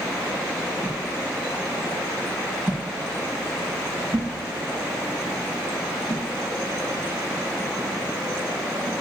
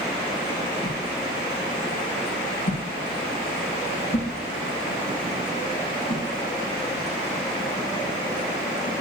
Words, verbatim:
(no speech)